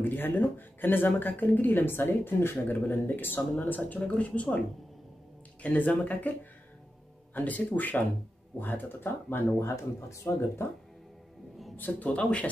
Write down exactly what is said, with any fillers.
እንግዲህ ያለ ነው ከነዛ መካከል እንግዲህ ለምሳሌ ትንሽ ነገር ብለን እንደቂሷ ምናነሳቸው ነገሮች ብዙ አሉ ከነዛ መካከል አንድ ሴት ውሻን ውሃ ተጠጣ ማነው ውሃ ጠምቷት እሷ ገብታ ስትወጣ ውሻ